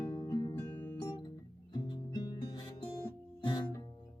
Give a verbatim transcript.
(no speech)